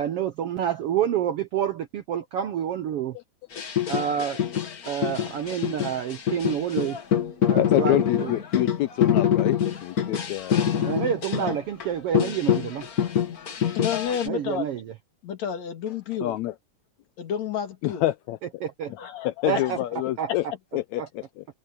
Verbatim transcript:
I know Tongnas, we want to, before the people come, we want to, uh, uh, I mean, uh, I think we want to. I thought uh, you, you speak Tongnas, right? You speak. I Tongnas, I can tell you where you know. No, no, but but I don't feel. I don't matter.